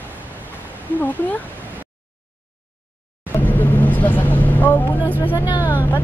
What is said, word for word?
Ni apa ni ah? Oh, gunung sebelah sana.